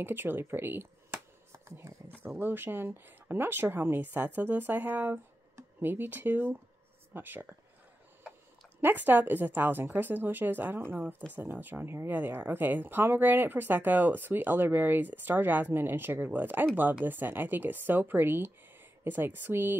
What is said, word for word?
think it's really pretty. And here is the lotion. I'm not sure how many sets of this I have. Maybe two. Not sure. Next up is a thousand Christmas wishes. I don't know if the scent notes are on here. Yeah, they are. Okay. Pomegranate, Prosecco, sweet elderberries, star jasmine, and sugared woods. I love this scent. I think it's so pretty. It's like sweet,